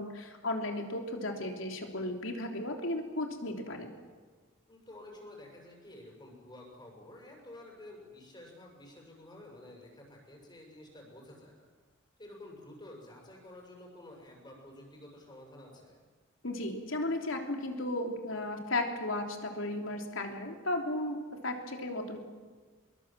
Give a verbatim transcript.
অনলাইনে তথ্য যাচাইয়ের যে সকল বিভাগেও আপনি কিন্তু খোঁজ নিতে পারেন। উম তো অনেক সময় দেখা যায় কি এরকম ভুয়া খবর এত আর কি বিশ্বাস ভাব বিশ্বাসযোগ্যভাবে মানে লেখা থাকে যে এই জিনিসটা বোঝা যায় না। তো এরকম দ্রুত যাচাই করার জন্য কোনো অ্যাপ বা প্রযুক্তিগত সমাধান আছে? জি, যেমন এই যে এখন কিন্তু আ ফ্যাক্ট ওয়াচ, তারপরে রিভার্স স্ক্যানার বা বুম ফ্যাক্ট চেক এর মতন